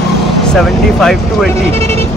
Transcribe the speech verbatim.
seventy-five to eighty.